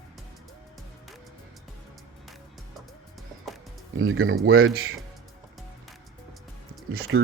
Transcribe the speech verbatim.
And you're going to wedge the screw